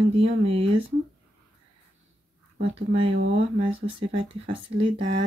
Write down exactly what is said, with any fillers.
mesmo. Quanto maior, mais você vai ter facilidade.